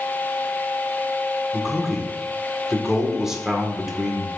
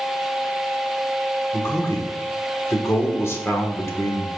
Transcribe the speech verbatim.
The cookie. The goal was found between